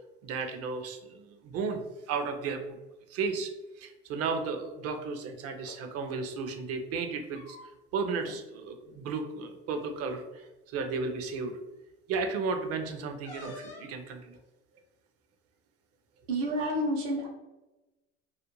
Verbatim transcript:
that you know s- bone out of their face. So now the doctors and scientists have come with a solution. They paint it with permanent uh, blue uh, purple color so that they will be saved. Yeah, if you want to mention something, you know, if you, you can continue. You have mentioned